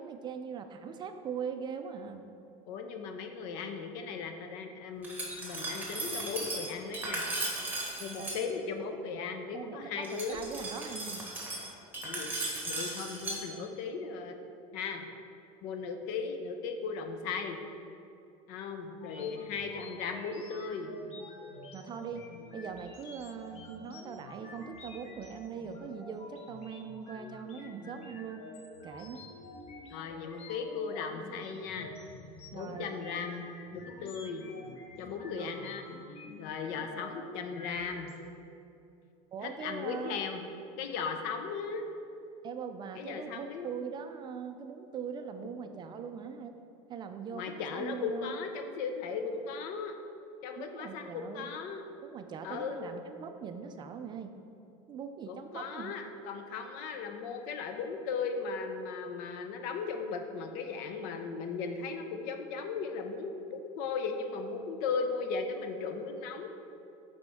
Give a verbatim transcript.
Mày chê như là thảm sát tôi ghê quá à. Ủa nhưng mà mấy người ăn thì cái này là mình đang mình đang tính cho bốn người ăn đấy nha. Thì một tí thì cho bốn người ăn, chứ có hai đứa ăn với đó ăn. Vậy thôi mua nửa ký rồi ha, mua nửa ký nửa ký cua đồng xay, không rồi hai trăm gram bún tươi. Mà thôi đi, bây giờ mày cứ uh, nói tao đại công thức cho bốn người ăn đi, rồi có gì vô chắc tao mang qua cho mấy hàng xóm ăn luôn, kệ nó. Rồi vậy một ký cua đồng xay nha, bốn trăm gram bún tươi cho bốn người ăn á, rồi giò sống một trăm gram. Ủa, thích ăn huyết heo, cái giò sống á. Em ơi bà, cái, cái giò sống tươi đó, cái bún tươi đó là mua ngoài chợ luôn hả, hay hay làm vô ngoài chợ nó cũng có, trong siêu thị cũng có, trong Big Master cũng có. Bún ngoài chợ tao ừ. làm cắt bóc nhìn nó sợ mày ơi. Bún gì cũng có, còn không á là mua cái loại bún tươi mà mà mà nó đóng trong bịch, mà cái dạng mà mình nhìn thấy nó cũng giống giống như là bún bún khô vậy, nhưng mà bún tươi mua về cái mình trụng nước nóng